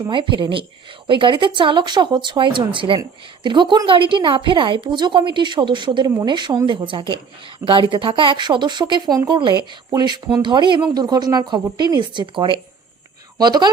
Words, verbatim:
সময় ফেরেনি। ওই গাড়িতে চালক সহ ছয় জন ছিলেন। দীর্ঘক্ষণ গাড়িটি না ফেরায় পুজো কমিটির সদস্যদের মনে সন্দেহ জাগে। গাড়িতে থাকা এক সদস্যকে ফোন করলে পুলিশ ফোন ধরে এবং দুর্ঘটনার খবরটি নিশ্চিত করে। গতকাল